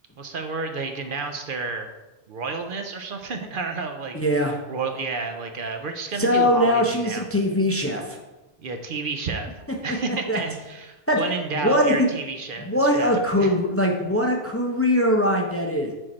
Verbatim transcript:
what's that word? They denounce their royalness or something. I don't know, like yeah, royal. Yeah, like uh, we're just gonna. So do now she's now. a T V chef. Yeah, T V chef. that's, that's, when in doubt, you're a T V chef. What yeah. a co- like what a career ride that is.